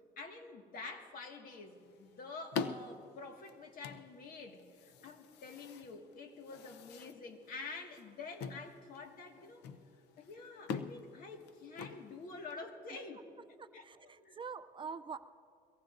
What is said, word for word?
And in that five days, the uh, profit which I made, I'm telling you, it was amazing. And then I thought that, you know, yeah, I mean, I can do a lot of things. So, uh, wha-